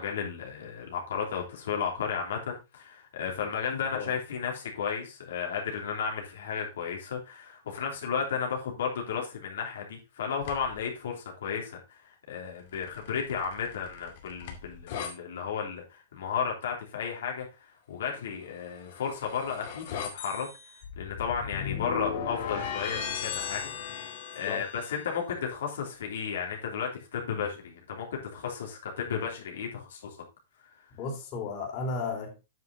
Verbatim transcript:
مجال ال- العقارات او التسويق العقاري عامه. آه، فالمجال ده انا اه شايف فيه نفسي كويس، آه، قادر ان انا اعمل فيه حاجه كويسه. وفي نفس الوقت انا باخد برضو دراستي من الناحيه دي، فلو طبعا لقيت فرصه كويسه آه، بخبرتي عامه بال... بال... بال... اللي هو المهاره بتاعتي في اي حاجه، وجات لي آه، فرصه بره، اكيد هتحرك. لان طبعا يعني بره افضل شويه في كذا حاجه. آه، صح. بس انت ممكن تتخصص في ايه؟ يعني انت دلوقتي في طب بشري، انت ممكن تتخصص كطب بشري، ايه تخصصك؟ بص هو انا